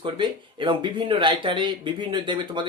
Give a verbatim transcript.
করবে এবং বিভিন্ন রাইটারে বিভিন্ন দেখবে তোমাদের